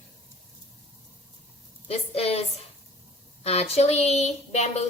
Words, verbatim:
This is uh, chili bamboo